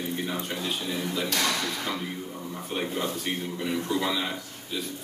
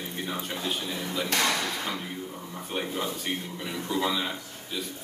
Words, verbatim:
and get out transition and letting the offense come to you. Um, I feel like throughout the season we're going to improve on that. Just